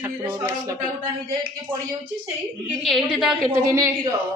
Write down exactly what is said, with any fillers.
ठाकुर रसला गोटा गोटा हे जे के पड़ी जाउची सेही एठी ता केते दिने